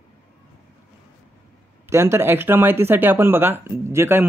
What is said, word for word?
त्यानंतर एक्स्ट्रा माहितीसाठी आपण बघा जे काही